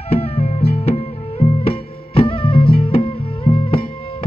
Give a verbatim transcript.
(no speech)